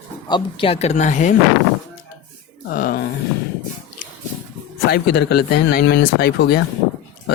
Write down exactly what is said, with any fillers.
अब क्या करना है, फाइव को इधर कर लेते हैं, नाइन माइनस फाइव हो गया।